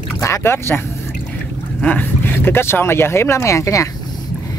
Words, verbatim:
Đã kết nè. Cái kết son này giờ hiếm lắm nha cả nhà.